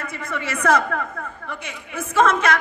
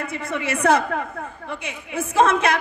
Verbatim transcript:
chips और ये सब, ओके, उसको हम क्या